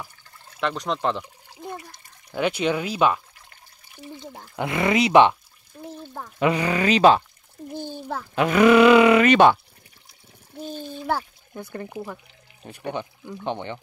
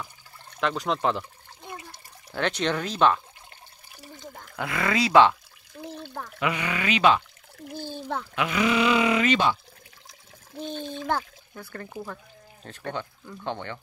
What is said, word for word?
Tak buš odpada. Reči ryba. Ryba. Ryba. Ryba. Ryba. Ryba. Ryba. Jag ska den koha. Jag ska koha. Kommer jag.